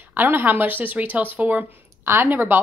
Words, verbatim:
I don't know how much this retails for. I've never bought